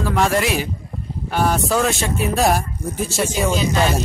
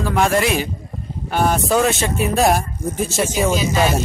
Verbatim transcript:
ಒಂದು ಮಾದರಿ ಸೌರಶಕ್ತಿಯಿಂದ ವಿದ್ಯುತ್ ಶಕ್ತಿಯ ಉತ್ಪಾದನೆ.